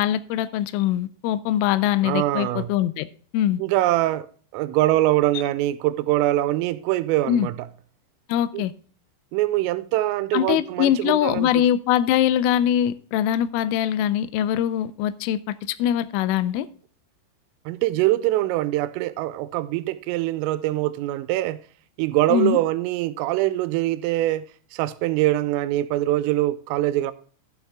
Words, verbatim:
వాళ్ళకి కూడా కొంచెం కోపం, బాధ అనేది ఆ! ఎక్కువైపోతూ ఉంటాయి. హ్మ్. ఇంకా ఆహ్, గొడవలవ్వడం గాని, కొట్టుకోవడాలు అవన్నీ హ్మ్. ఎక్కువైపోయేవన్నమాట. ఓకే. మేము ఎంత అంటే అంటే వాళ్ళతో దీంట్లో మరి మంచిగుండాలనిపిస్ ఉపాధ్యాయులు గాని, ప్రధానోపాధ్యాయులు గాని ఎవరు వచ్చి పట్టించుకునేవారు కాదా అండి? అంటే జరుగుతూనే ఉండేవండి. అక్కడే ఆహ్, ఒక బీటెక్‌కెళ్ళిన తర్వాత ఏమవుతుందంటే, ఈ గొడవలు హ్మ్. అవన్నీ కాలేజీలో జరిగితే సస్పెండ్ జేయడం గాని, పది రోజులు కాలేజీకి రా